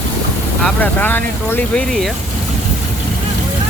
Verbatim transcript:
આપણે ધાણાની ટ્રોલી ભરી છે